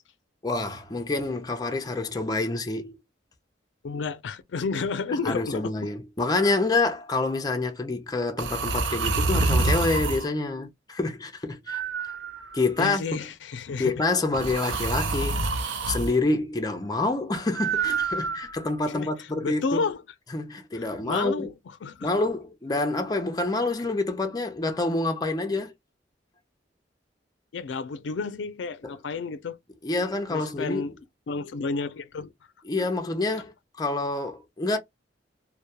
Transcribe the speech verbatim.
Wah, mungkin Kak Faris harus cobain sih. Enggak, enggak, enggak Harus mau. cobain. Makanya enggak, kalau misalnya ke ke tempat-tempat kayak gitu tuh harus sama cewek biasanya. Kita Iya sih. kita sebagai laki-laki sendiri tidak mau ke tempat-tempat seperti itu. Betul, Tidak mau, malu. malu dan apa ya, bukan malu sih, lebih tepatnya nggak tahu mau ngapain aja. Ya gabut juga sih kayak ngapain gitu. Iya kan kalau sendiri, Nge-spend uang sebanyak itu. iya maksudnya kalau nggak